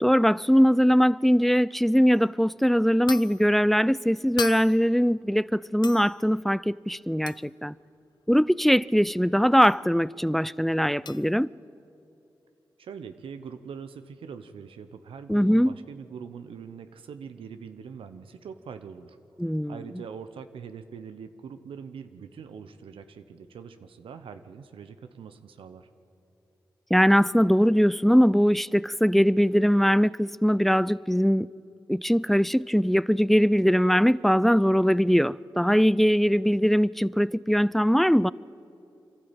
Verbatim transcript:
Doğru, bak sunum hazırlamak deyince çizim ya da poster hazırlama gibi görevlerde sessiz öğrencilerin bile katılımının arttığını fark etmiştim gerçekten. Grup içi etkileşimi daha da arttırmak için başka neler yapabilirim? Şöyle ki gruplar arası fikir alışverişi yapıp her Hı grubun hı. başka bir grubun ürününe kısa bir geri bildirim vermesi çok faydalı olur. Hımm. Ayrıca ortak bir hedef belirleyip grupların bir bütün oluşturacak şekilde çalışması da herkesin sürece katılmasını sağlar. Yani, aslında doğru diyorsun ama bu, işte, kısa geri bildirim verme kısmı birazcık bizim için karışık. Çünkü yapıcı geri bildirim vermek bazen zor olabiliyor. Daha iyi geri bildirim için pratik bir yöntem var mı?